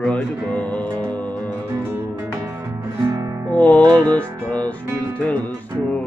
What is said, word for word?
right above. All the stars will tell the story.